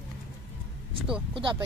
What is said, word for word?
Что? Куда пойдем?